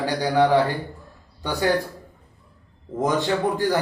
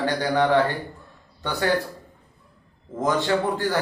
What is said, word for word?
देण्यात येणार आहे। तसेच वर्षपूर्ती